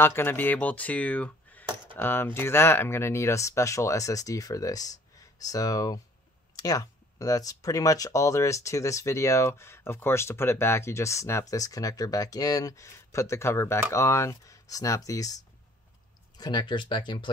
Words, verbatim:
not going to be able to um, do that. I'm going to need a special S S D for this. So yeah, that's pretty much all there is to this video. Of course, to put it back, you just snap this connector back in, put the cover back on, snap these connectors back in place.